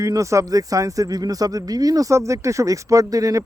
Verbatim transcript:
বিভিন্ন সাবজেক্ট, সায়েন্সের বিভিন্ন সাবজেক্ট, বিভিন্ন সাবজেক্টে সব এক্সপার্টদের এনে